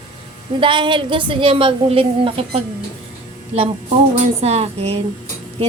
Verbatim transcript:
Dahil gusto niya mag makipaglampungan sa akin.